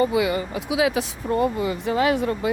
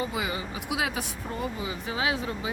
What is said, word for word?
Спробую. Откуда я це спробую? Взяла і зробила.